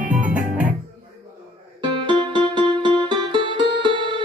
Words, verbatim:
(no speech)